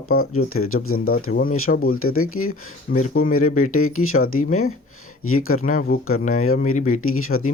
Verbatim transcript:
पापा जो थे जब ज़िंदा थे वो हमेशा बोलते थे कि मेरे को मेरे बेटे की शादी में ये करना है वो करना है, या मेरी बेटी की शादी